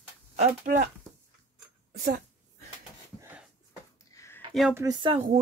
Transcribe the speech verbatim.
Hop là. Ça. Et en plus, ça roule.